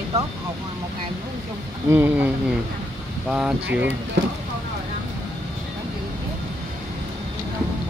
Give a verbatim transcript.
Tốt một một ngày muốn chung. Ừ ừ ừ. ba triệu.